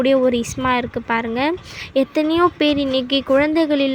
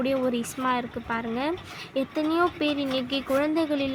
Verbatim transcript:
ஒரு இஸ்மா இருக்குது பாருங்கள். எத்தனையோ பேர் இன்றைக்கி குழந்தைகள்